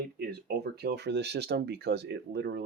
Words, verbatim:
is overkill for this system because it literally